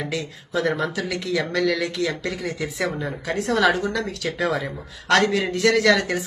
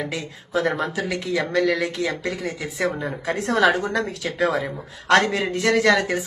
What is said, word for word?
అండి కొందరు మంత్రులకి, ఎమ్మెల్యేలకి, ఎంపీలకి నేను తెలిసే ఉన్నాను. కనీసం వాళ్ళు అడుగున్నా మీకు చెప్పేవారేమో. అది మీరు నిజ నిజాలు తెలుసు